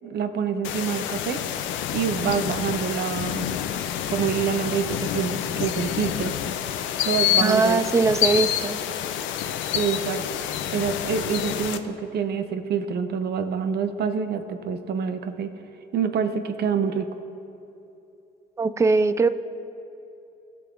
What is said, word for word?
la pones encima del café y vas bajando la, como el alambrito que tiene, que es el filtro. Lo vas bajando. Ah, sí, los he visto. Exacto. Ese, ese filtro que tiene es el filtro, entonces lo vas bajando despacio y ya te puedes tomar el café. Y me parece que queda muy rico. Ok, creo